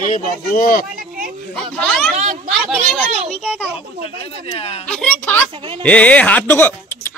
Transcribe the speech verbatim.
ए बाबू ए हात नको